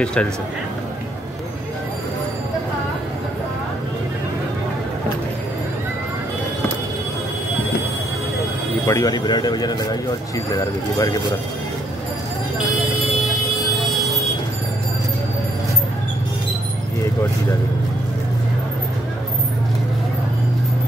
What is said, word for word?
Style से ये बड़ी वाली ब्रेड वगैरह लगाई और चीज़ लगा रही भर के पूरा। ये एक और चीज़ आ गई।